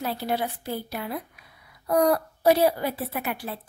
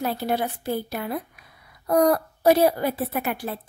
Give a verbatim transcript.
സ്നാക്കിൻ്റെ recipe ആയിട്ടാണ് ഒരു വ്യത്യസ്ത കട്ട്ലറ്റ്.